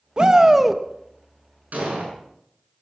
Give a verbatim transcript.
Woo!